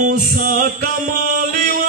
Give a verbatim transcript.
Musa Kamali